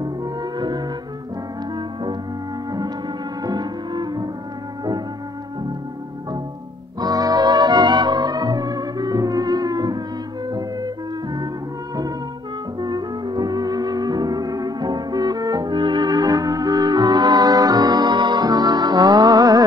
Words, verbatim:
I